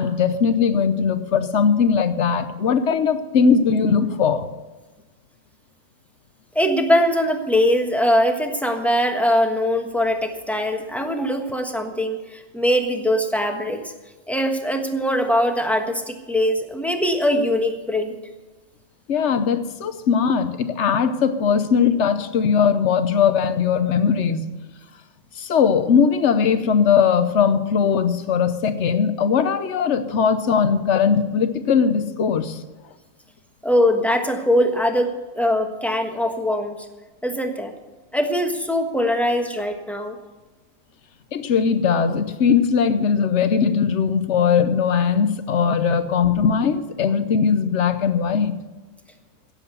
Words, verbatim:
Definitely going to look for something like that. What kind of things do you look for? It depends on the place. Uh, if it's somewhere uh, known for a textiles, I would look for something made with those fabrics. If it's more about the artistic place, maybe a unique print. Yeah, that's so smart. It adds a personal touch to your wardrobe and your memories. So, moving away from the from clothes for a second, uh, what are your thoughts on current political discourse? Oh, that's a whole other uh, can of worms, isn't it? It feels so polarized right now. It really does. It feels like there is a very little room for nuance or uh, compromise. Everything is black and white.